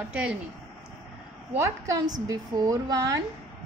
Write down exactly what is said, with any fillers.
Tell me, what comes before one?